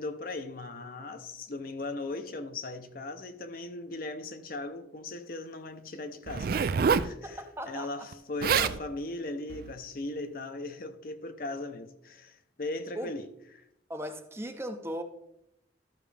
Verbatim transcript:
dou para ir, mas domingo à noite eu não saio de casa e também Guilherme Santiago com certeza não vai me tirar de casa. Ela foi com a família ali, com as filhas e tal, e eu fiquei por casa mesmo. Bem tranquilinho. Oh, mas que cantor